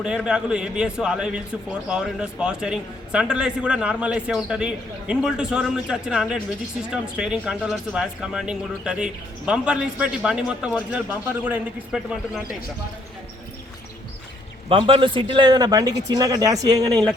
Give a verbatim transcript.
Air బ్యాగులు, ABS, alloy wheels, four power Windows, power steering, central AC కూడా normal AC ఉంటుంది. Inbuilt showroom నుంచి వచ్చిన hundred music system, steering controllers, voice commanding కూడా ఉంటుంది. బంపర్లు ఇచ్చిపెట్టి బండి మొత్తం ఒరిజినల్. బంపర్లు కూడా ఎందుకు ఇచ్చిపెట్టమంటున్నా అంటే బంపర్లు సిటీలో ఏదైనా బండికి చిన్నగా డాష్ చేయగానే ఇలా